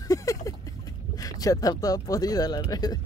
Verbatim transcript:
Ya está toda podrida la red.